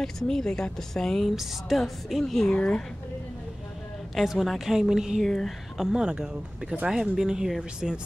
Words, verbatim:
Like to me, they got the same stuff in here as when I came in here a month ago, because I haven't been in here ever since